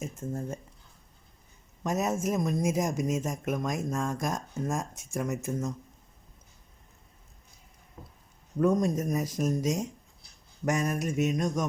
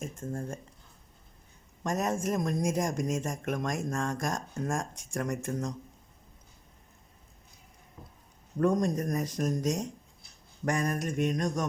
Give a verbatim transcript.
എത്തുന്നത്. മലയാളത്തിലെ മുൻനിര അഭിനേതാക്കളുമായി നാഗ എന്ന ചിത്രം എത്തുന്നു. ബ്ലൂം ഇൻ്റർനാഷണലിൻ്റെ ബാനറിൽ വേണുഗോപാൽ